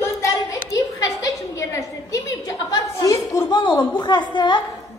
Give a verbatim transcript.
göndərib, deyib xəstə kimi yerləşdirib. Deməyib ki, apar... Siz qurban olun, bu xəstə